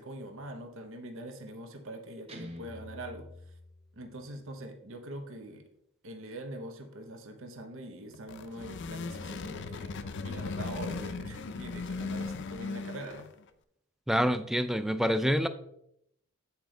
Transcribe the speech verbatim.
apoyo más, ¿no? También brindar ese negocio para que ella también pueda ganar algo. Entonces, no sé, yo creo que en la idea del negocio, pues la estoy pensando y está en uno de mis planes así como de ahora y de hecho también está en la carrera, ¿no? Claro, entiendo, y me parece la